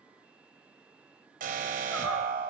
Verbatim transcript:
(no speech)